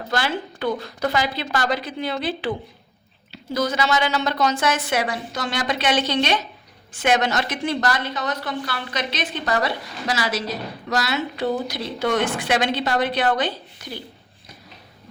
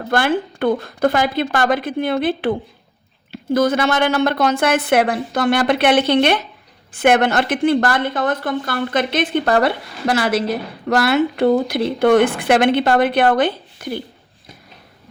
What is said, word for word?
One two, तो five की power कितनी होगी टू। दूसरा हमारा नंबर कौन सा है सेवन, तो हम यहाँ पर क्या लिखेंगे सेवन, और कितनी बार लिखा हुआ है उसको हम काउंट करके इसकी पावर बना देंगे वन टू थ्री, तो इस सेवन की पावर क्या हो गई थ्री।